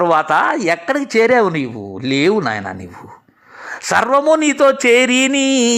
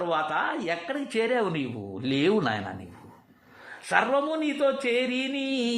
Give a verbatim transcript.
తర్వాత ఎక్కడికి చేరావు నీవు? లేవు నాయన, నీవు సర్వము నీతో చేరి నీ